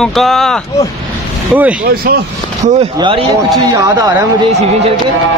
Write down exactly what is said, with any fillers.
का। उई यार ये कुछ याद आ रहा है मुझे सीजन चल के।